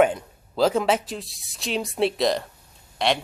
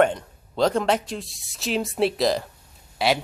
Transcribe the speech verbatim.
friend, welcome back to Stream Sneaker. And